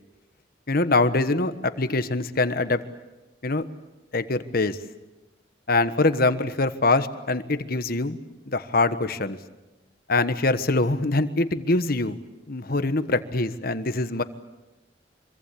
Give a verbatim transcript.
You know, nowadays, you know, applications can adapt, you know, at your pace. And for example, if you are fast, and it gives you the hard questions, and if you are slow, then it gives you more, you know, practice. And this is much